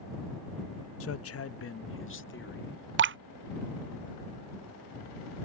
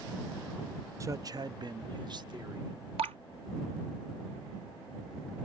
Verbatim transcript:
Such had been his theory.